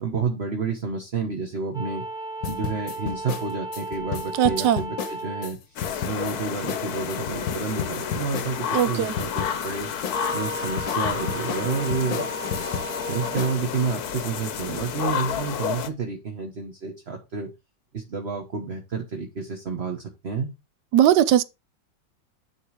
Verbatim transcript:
बहुत बड़ी-बड़ी समस्याएँ भी जैसे वो अपने जो है हिंसक हो जाते हैं कई बार बच्चे या अच्छा। फिर बच्चे जो हैं अ, कई बार देखिए इधर-उधर अपना कदम बढ़ाते हैं। तो ऐसा कुछ नहीं ओके। होता है तो एक बड़ी अ, समस्या होती है और इसके अलावा देखिए मैं आपसे पूछना चाहूँगा कि ऐसे कौन से तरीके हैं जिनसे छात्र इस दबाव को बेहतर तरीके से सँभाल सकते हैं? बहुत अच्छा स